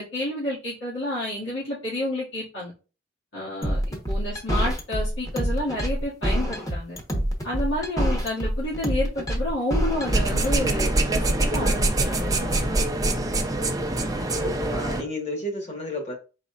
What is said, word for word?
கேள்விகள் கேட்கறதெல்லாம் எங்க வீட்ல பெரியவங்களே கேட்பாங்க. ஆ இப்போ இந்த ஸ்மார்ட் ஸ்பீக்கர்ஸ் எல்லாம் நெறைய பேர் பயன்படுத்துறாங்க. அந்த மாதிரி அவங்களுக்கு அதில புரிதல் ஏற்பட்ட பிறகு அவங்களும் அத வந்து ரசிக்க ஆரம்பிச்சாங்க. ஆ நீங்க இந்த விஷயத்த சொன்னதுக்கு அப்புறம்